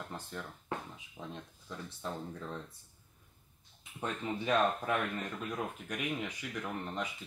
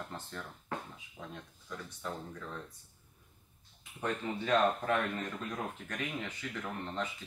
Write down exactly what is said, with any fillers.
атмосферу нашей планеты, которая без того нагревается. Поэтому для правильной регулировки горения шибер, он на нашей